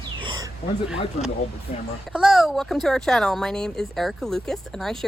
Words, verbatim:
When's it my turn to hold the camera? Hello, welcome to our channel. My name is Erica Lucas and I share